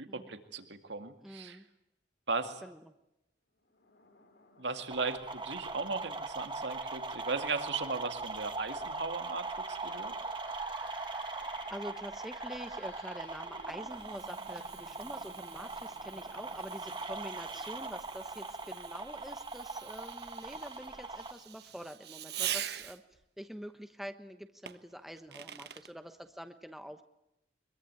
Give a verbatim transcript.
Überblick mhm. zu bekommen. Mhm. Was, genau. was vielleicht für dich auch noch interessant sein könnte, ich weiß nicht, hast du schon mal was von der Eisenhower-Matrix gehört? Also tatsächlich, äh, klar, der Name Eisenhower sagt mir natürlich schon was und eine Matrix kenne ich auch, aber diese Kombination, was das jetzt genau ist, das, ähm, nee, da bin ich jetzt etwas überfordert im Moment. Was, was, äh, welche Möglichkeiten gibt es denn mit dieser Eisenhower-Matrix oder was hat es damit genau auf?